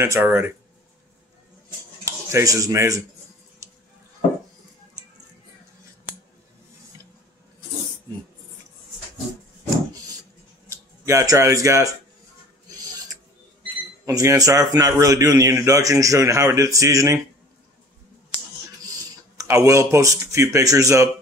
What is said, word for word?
It's already. Tastes amazing. Mm. Gotta try these, guys. Once again, sorry for not really doing the introduction, showing you how I did the seasoning. I will post a few pictures up